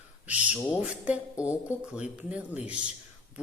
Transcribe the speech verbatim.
Жовте око клипне лиш.